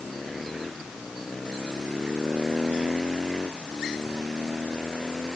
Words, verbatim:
(no speech)